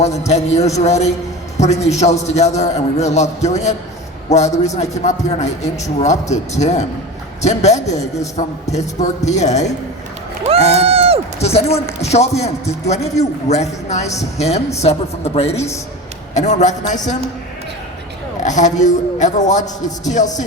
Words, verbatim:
more than ten years already, putting these shows together, and we really love doing it. Well, the reason I came up here and I interrupted Tim, Tim Bendig is from Pittsburgh, P A. Woo! And does anyone, show up your hands, do, do any of you recognize him, separate from the Bradys? Anyone recognize him? Have you ever watched, it's T L C.